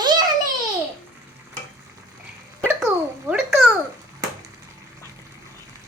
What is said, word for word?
ఉడుకు ఉడుకు